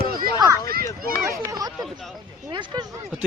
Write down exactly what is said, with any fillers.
Я ж кажу.